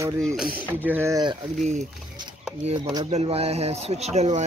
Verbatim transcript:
और इसकी जो है अगली ये बल्ब डलवाया है, स्विच डलवाया